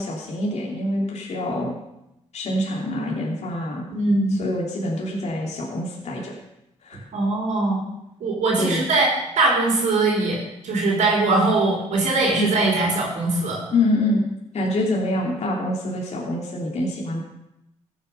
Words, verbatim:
小型一点，因为不需要生产啊、研发啊，嗯。所以我基本都是在小公司待着。哦，我我其实，对，在大公司也就是待过，然后我现在也是在一家小公司。嗯嗯，感觉怎么样？大公司和小公司，你更喜欢？